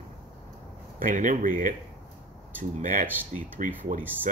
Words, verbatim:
painted in red to match the three forty-seven.